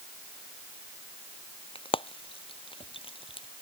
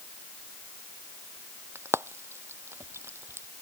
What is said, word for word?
(no speech)